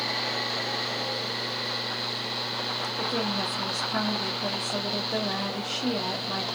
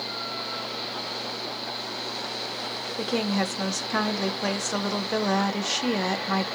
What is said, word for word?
The king has most kindly placed a little villa at Ischia at my